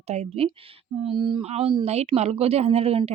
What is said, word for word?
ಇದ್ವಿ. ಅವ್ನು ನೈಟ್ ಮಲಗೋದೇ ಹನ್ನೆರಡು ಗಂಟೆ